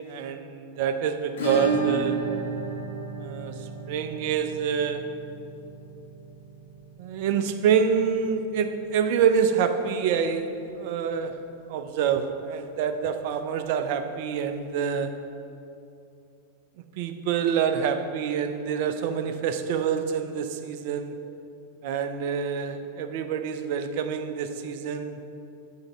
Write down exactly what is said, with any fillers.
and that is because uh, uh, spring is uh, in spring it everyone is happy. I uh, observe and that the farmers are happy and the people are happy and there are so many festivals in this season and uh, everybody is welcoming this season